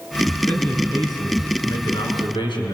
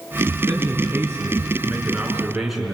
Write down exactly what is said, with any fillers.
Many cases make an observation